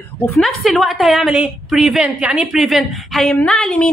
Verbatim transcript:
وفي نفس الوقت هيعمل ايه؟ بريفنت. يعني ايه بريفنت؟ هيمنع لي مين؟